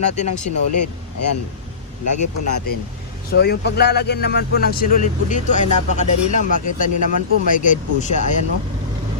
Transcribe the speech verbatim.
natin ng sinulid. Ayan, lagay po natin. So yung paglalagay naman po ng sinulid po dito ay napakadali lang. Makita nyo naman po may guide po siya. Ayan o.